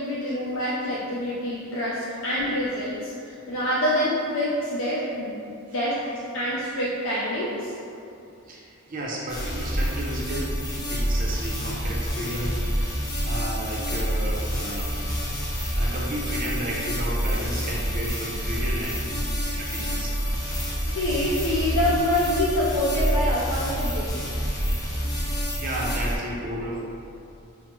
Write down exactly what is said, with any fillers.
Creativity requires flexibility, trust, and presence rather than fixed de- desks and strict timings. Yes, but structure still keeps us the context freedom, uh, like uh, uh, and talking freedom like without guidance can create both freedom and inefficiency. See, freedom must be supported by accountability. Yeah, that's the goal of